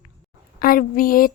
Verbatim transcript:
আর বিয়ে